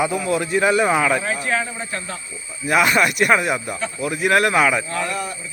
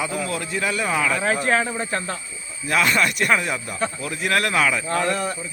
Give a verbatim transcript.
അതും ഒറിജിനല് നാടൻ. ഞായറാഴ്ചയാണ് ഇവിടെ ചന്ത. ഞായറാഴ്ചയാണ് ചന്ത. ഒറിജിനല് നാടൻ.